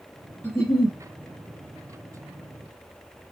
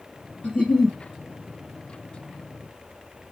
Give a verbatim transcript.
(no speech)